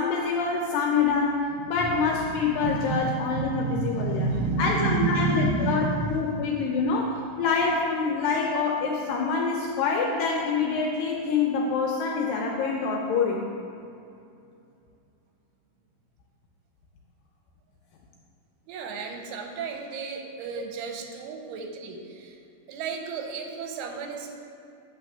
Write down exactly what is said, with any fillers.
visible, some hidden, but most people judge only the visible there. And sometimes it's not too quickly, you know, like like or if someone is quiet, then immediately think the person is arrogant or boring. Yeah, and sometimes they uh, judge too quickly. Like uh, if someone is